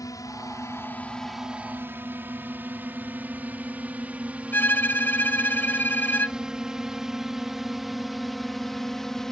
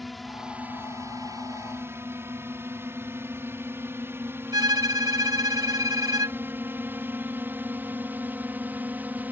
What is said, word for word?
(no speech)